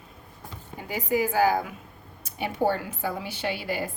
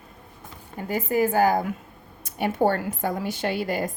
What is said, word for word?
And this is um, important, so let me show you this.